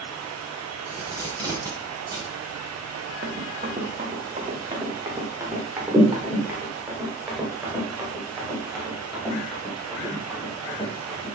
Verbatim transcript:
(no speech)